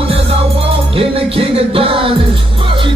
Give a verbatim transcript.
as I walk in the king of diamonds.